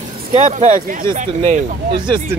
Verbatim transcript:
Scat Packs is just the name. It's just the